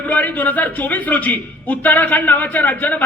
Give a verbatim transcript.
February दोन हजार चोवीस रोजी उत्तराखंड नावाच्या राज्यानं